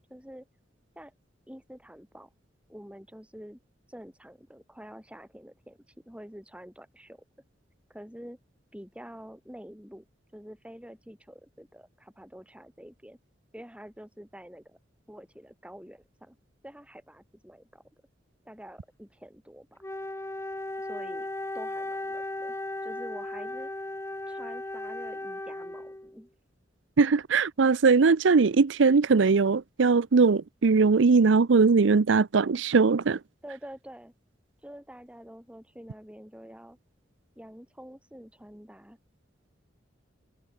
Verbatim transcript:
就是像伊斯坦堡，我们就是正常的快要夏天的天气会是穿短袖的，可是比较内陆，就是非热气球的这个卡帕多奇亚这一边，因为它就是在那个土耳其的高原上，所以它海拔其实蛮高的，大概有一千多吧，所以都还蛮冷的。就是我还是穿发热衣加毛衣。哇塞，那叫你一天可能有要那种羽绒衣，然后或者是里面搭短袖这样。对对对，就是大家都说去那边就要洋葱式穿搭。